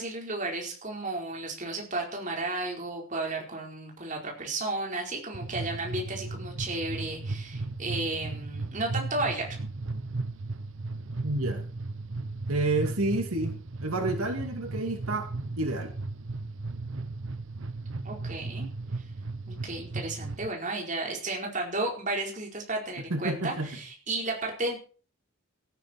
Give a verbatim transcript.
Sí, los lugares como en los que uno se pueda tomar algo, pueda hablar con, con la otra persona, así como que haya un ambiente así como chévere, eh, no tanto bailar. Ya. Eh, sí, sí. El barrio Italia yo creo que ahí está ideal. Ok, ok, interesante. Bueno, ahí ya estoy anotando varias cositas para tener en cuenta. Y la parte